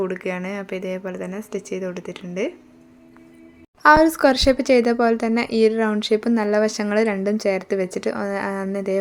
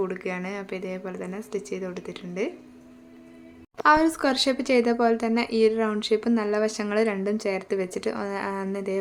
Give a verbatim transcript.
കൊടുക്കുകയാണ്. അപ്പോൾ ഇതേപോലെ തന്നെ സ്റ്റിച്ച് ചെയ്ത് കൊടുത്തിട്ടുണ്ട്. ആ ഒരു സ്ക്വയർ ഷേപ്പ് ചെയ്ത പോലെ തന്നെ ഈ ഒരു റൗണ്ട് ഷേപ്പ് നല്ല വശങ്ങൾ രണ്ടും ചേർത്ത് വെച്ചിട്ട് അന്ന് ഇതേ